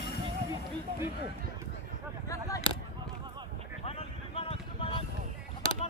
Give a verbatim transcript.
Go!